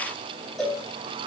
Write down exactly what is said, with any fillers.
(no speech)